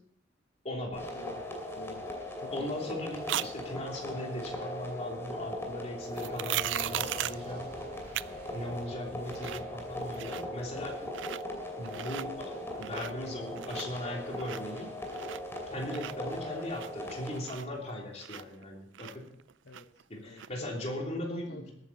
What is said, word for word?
Ona bak. Ondan sonra işte finans modeli çıkarman lazım. Artıları, eksileri falan. Ne olacak, ne olacak falan. Mesela bu verdiğimiz o aşılan ayakkabı örneği kendi reklamını kendi yaptı. Çünkü insanlar paylaştı yani. yani bakın. Evet. Mesela Jordan'da bu